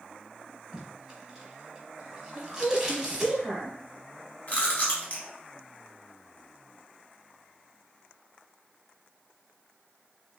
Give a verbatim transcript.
Of course, you see her.